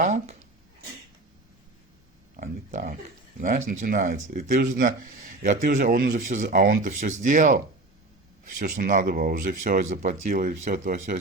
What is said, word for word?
так, а не так. Знаешь, начинается. И ты уже, а ты уже, он уже все, а он-то все сделал, все, что надо было, уже все заплатил, и все то, все.